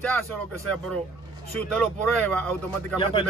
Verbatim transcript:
rechazo o lo que sea, pero si usted lo prueba, automáticamente